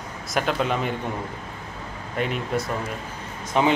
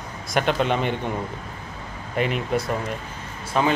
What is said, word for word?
Setup எல்லாமே இருக்குது உங்களுக்கு. டைனிங் ப்ளஸ் அவங்க சமையல்